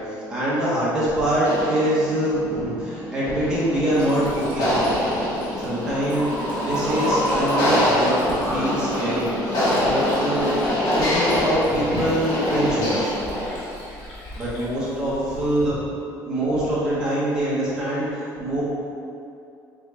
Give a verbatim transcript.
And the hardest part is uh, admitting we are not okay. Sometimes this is uncomfortable, feels scary, but uh, thinking about people will judge. But most of uh, the most of the time they understand more